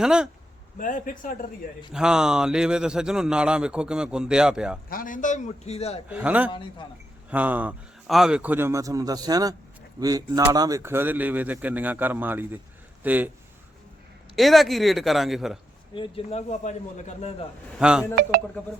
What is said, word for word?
ਹੈਨਾ ਮੈਂ fix order ਦੀ ਆ ਇਹ ਹਾਂ ਲੇਵੇ ਤੇ ਸੱਜਣੋ ਨਾੜਾਂ ਵੇਖੋ ਕਿਵੇਂ ਗੁੰਦਿਆ ਪਿਆ ਥਣ ਇਹਦਾ ਵੀ ਮੁੱਠੀ ਦਾ ਹੈਨਾ ਹਾਂ ਆਹ ਵੇਖੋ ਜਿਵੇਂ ਮੈਂ ਤੁਹਾਨੂੰ ਦੱਸਿਆ ਨਾ ਵੀ ਨਾੜਾਂ ਵੇਖਿਓ ਇਹਦੇ ਲੇਵੇ ਤੇ ਕਿੰਨੀਆਂ ਕਰਮਾਂ ਵਾਲੀ ਦੇ ਤੇ ਇਹਦਾ ਕੀ ਰੇਟ ਕਰਾਂਗੇ ਫਿਰ ਇਹ ਜਿੰਨਾ ਕੋ ਆਪਾਂ ਜੇ ਮੁੱਲ ਕਰਨਾ ਇਹਦਾ ਹਾਂ ਇਹਨਾਂ ਟੋਕੜ ਕਬਰ